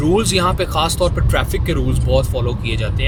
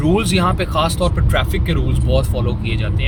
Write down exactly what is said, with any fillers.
Rules यहाँ पे ख़ास तौर पे ट्रैफिक के रूल्स बहुत फॉलो किए जाते हैं।